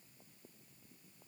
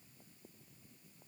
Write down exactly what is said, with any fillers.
(no speech)